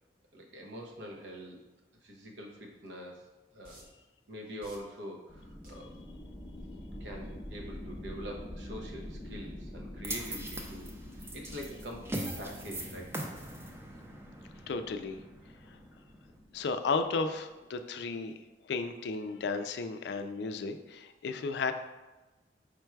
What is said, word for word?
like emotional health, physical fitness, uh, maybe also uh, can able to develop social skills and creativity too. It's like a complete package, right? Totally. So, out of the three, painting, dancing, and music, if you had